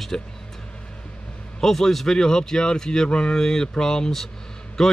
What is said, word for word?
it. Hopefully this video helped you out. If you did run into any of the problems,